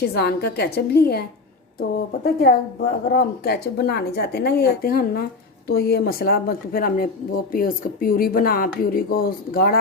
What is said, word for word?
Schezwan का ketchup लिया है। तो पता क्या, अगर हम केचप बनाने जाते हैं ना, ये आते हम ना, तो ये मसाला फिर हमने वो उसको प्यूरी बना, प्यूरी को गाढ़ा